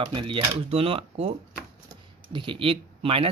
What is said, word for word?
आपने लिया है उस दोनों को देखिए, एक माइनस